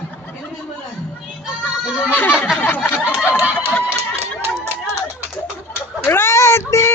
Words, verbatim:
Inumin mo na. Inumin mo na. Ready!